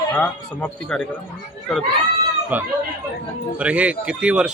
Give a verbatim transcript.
हा समाप्ती कार्यक्रम करत असतो. बरं, हे किती वर्ष